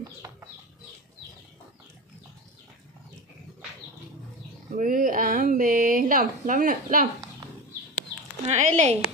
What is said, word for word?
Berambil. Dam, dam nak, dam. Ha, eleh.